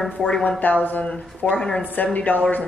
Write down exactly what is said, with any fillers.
forty-one thousand four hundred seventy dollars and